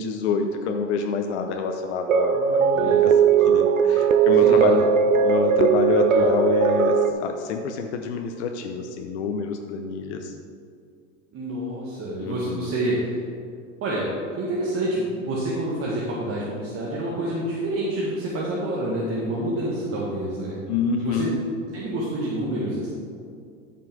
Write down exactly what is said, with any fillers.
dezoito que eu não vejo mais nada relacionado à à comunicação. Porque o meu trabalho o meu trabalho atual é sa cem por cento administrativo, assim, números, planilhas. Nossa, e voc Uhum. você olha, que interessante, você quando fazia faculdade de publicidade era uma coisa muito diferente do que você faz agora, né, teve uma mudança talvez, né. E você Uhum. sempre gostou de números, assim?